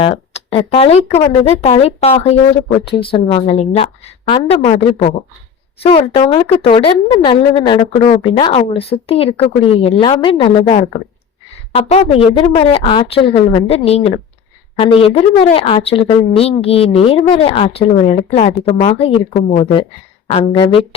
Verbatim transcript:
தலைக்கு வந்தது தலைப்பாகையோடு போச்சுன்னு சொல்லுவாங்க இல்லைங்களா, அந்த மாதிரி போகும். ஸோ ஒருத்தவங்களுக்கு தொடர்ந்து நல்லது நடக்கணும் அப்படின்னா அவங்கள சுத்தி இருக்கக்கூடிய எல்லாமே நல்லதா இருக்கணும். அப்போ அந்த எதிர்மறை ஆற்றல்கள் வந்து நீங்கணும். அந்த எதிர்மறை ஆற்றல்கள் நீங்கி நேர்மறை ஆற்றல் ஒரு இடத்துல அதிகமாக இருக்கும் போது அங்க வெற்றி